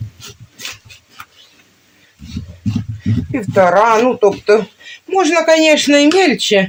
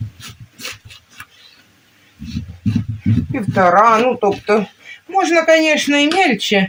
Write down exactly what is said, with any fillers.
Півтора, ну, тобто, можна, звісно, і мельче,